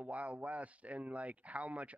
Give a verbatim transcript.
Wild West and like how much